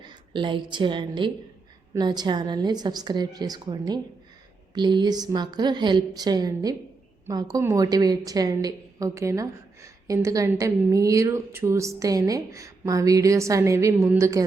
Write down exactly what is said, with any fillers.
Like చేయండి, నా ఛానల్ని సబ్స్క్రైబ్ చేసుకోండి. ప్లీజ్ మాకు హెల్ప్ చేయండి, మాకు మోటివేట్ చేయండి, ఓకేనా? ఎందుకంటే మీరు చూస్తేనే మా వీడియోస్ అనేవి ముందుకు